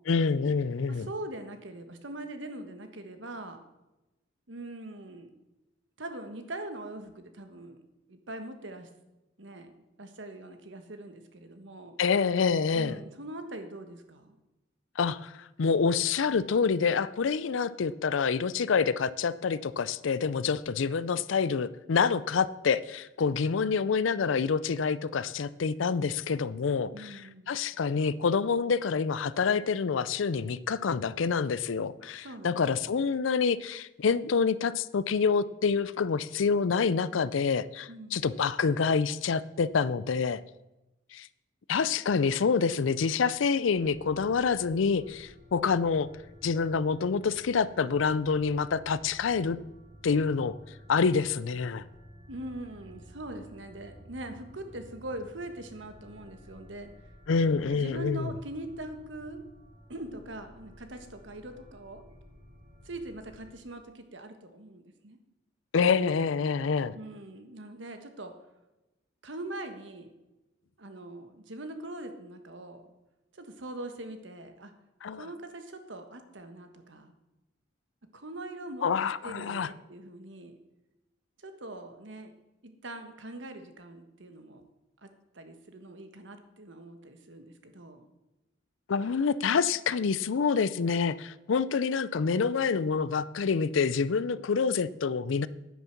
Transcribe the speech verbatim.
うんうんまあ、うん。そうでなければ、人前で出るのでなければ、うーん、多分似たようなお洋服で多分いっぱい持ってらしね、らっしゃるような気がするんですけれども、ええええええ。うん、そのあたりどうですか？あ、もうおっしゃる通りで、あ、これいいなって言ったら色違いで買っちゃったりとかして、でもちょっと自分のスタイルなのかって、こう疑問に思いながら色違いとかしちゃっていたんですけども、うん、確かに子供産んでから今働いてるのは週にみっかかんだけなんですよ。そうなんですね。だからそんなに店頭に立つ時用っていう服も必要ない中で、うん、ちょっと爆買いしちゃってたので、確かにそうですね。自社製品にこだわらずに、他の自分がもともと好きだったブランドにまた立ち返るっていうのありですね。うん、そうですね。で、ね、服ってすごい増えてしまうと思うんですよ。で、うんうん自分の気うん。に入った服とか、形とか色とかをついついまた買ってしまう時ってあると思うんですね。ええええええうええ。ん、なので、ちょっと買う前に、あの、自分のクローゼットの中をちょっと想像してみて、あ、この形ちょっとあったよなとか、この色もっと欲しいなあっていう風に、ちょっとね、一旦考える時間っていうのもあったりするのもいいかなっていうのは思ったりするんですけど。ああ、確かにそうですね。ほんとになんか目の前のものばっかり見て、自分のクローゼットを見な